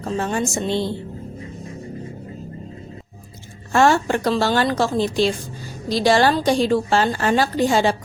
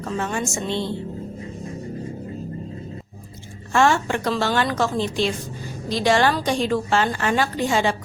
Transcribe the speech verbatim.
Perkembangan seni. A. Perkembangan kognitif. Di dalam kehidupan, anak dihadapkan